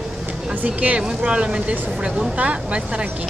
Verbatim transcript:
Así que muy probablemente su pregunta va a estar aquí.